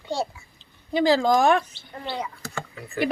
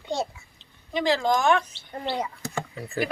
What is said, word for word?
เผ็ดไม่เผ็ดหรออะไรอ่ะ